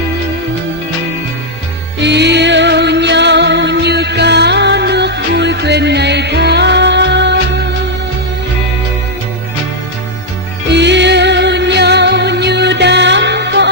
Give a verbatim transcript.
Yêu nhau như cá nước vui quên ngày tháng, yêu